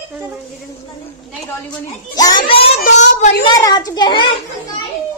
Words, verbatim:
नहीं डॉली को नहीं। यहाँ पे दो बंदर आ चुके हैं।